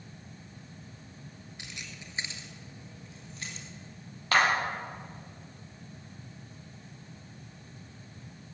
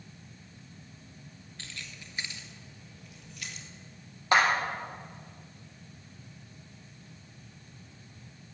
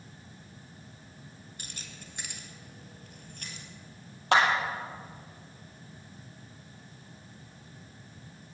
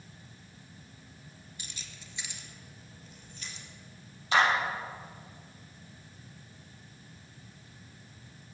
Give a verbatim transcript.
(no speech)